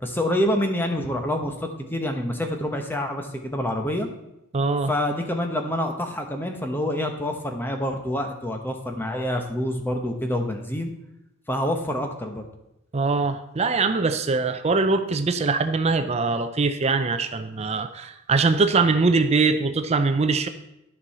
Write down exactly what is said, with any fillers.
بس قريبه مني يعني، مش بروح لها مواصلات كتير يعني، مسافه ربع ساعه بس كده بالعربيه. اه فدي كمان لما انا اقطعها كمان فاللي هو ايه، هتوفر معايا برضو وقت وهتوفر معايا فلوس برضو وكده وبنزين، فهوفر اكتر برضو. اه لا يا عم، بس حوار الورك سبيس الى حد ما هيبقى لطيف يعني، عشان عشان تطلع من مود البيت وتطلع من مود الشغل.